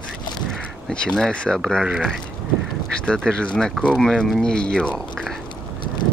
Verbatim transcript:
Начинаю соображать. Что-то же знакомая мне елка.